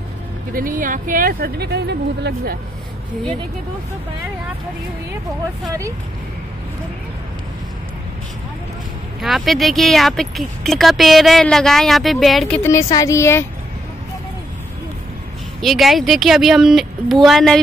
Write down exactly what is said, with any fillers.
कितनी आंखें हैं, सच में कहीं भूत लग जाए। ये देखिए दोस्तों बैल यहाँ खड़ी हुई है बहुत सारी। यहाँ पे देखिए यहाँ पे किसी का पेड़ है लगा है, यहाँ पे बैल कितनी सारी है। ये गाइस देखिए अभी हमने बुआ ने